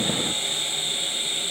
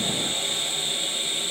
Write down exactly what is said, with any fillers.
(no speech)